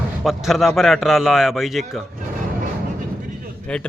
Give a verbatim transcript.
ਪੱਥਰ ਦਾ ਭਰਿਆ ਟਰਾਲਾ ਆਇਆ ਬਾਈ ਜੀ ਇੱਕ।